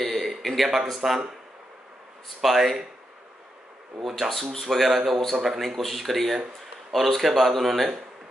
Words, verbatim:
India Pakistan spy, वो जासूस वगैरह का वो सब रखने की कोशिश करी है। और उसके बाद उन्होंने